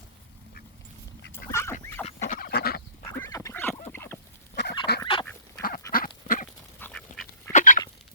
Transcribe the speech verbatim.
(no speech)